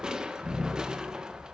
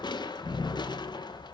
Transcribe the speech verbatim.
(no speech)